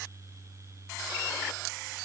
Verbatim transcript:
(no speech)